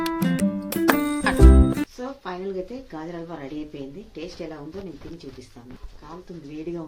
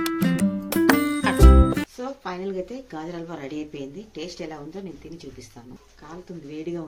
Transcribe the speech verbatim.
So ఫైనల్గా అయితే gajar halwa ready అయిపోయింది. టేస్ట్ ఎలా ఉందో నేను తిని చూపిస్తాను. కాలుతుంది, వేడిగా